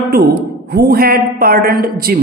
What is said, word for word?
two. Who had pardoned Jimmy?